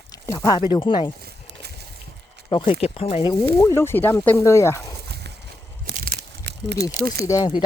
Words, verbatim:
เดี๋ยวพาไปดูข้างในเราเคยเก็บข้างในนี่อุ้ยลูกสีดำเต็มเลยอ่ะดูดิลูกสีแดงสี